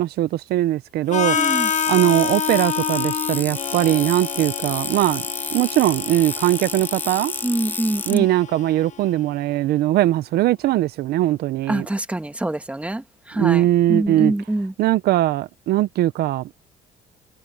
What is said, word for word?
仕事してるんですけど、あの、オペラとかでしたらやっぱりなんていうか、まあ、もちろん、うん、観客の方うんうんうにん。なんか、まあ、喜んでもらえるのが、まあ、それが一番ですよね、本当あ、に。確かにそうですよね。うはい。うんーん、うんうん。なんか、なんていうか、